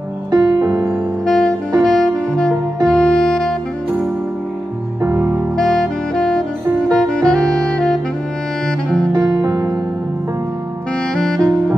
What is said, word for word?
(no speech)